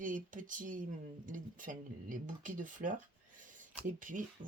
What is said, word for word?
les petits, les, enfin, les bouquets de fleurs. Et puis